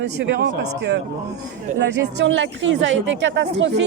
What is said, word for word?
Monsieur Véran, parce que la gestion de la crise a été catastrophique.